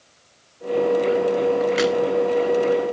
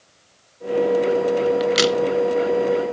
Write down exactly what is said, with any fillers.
(no speech)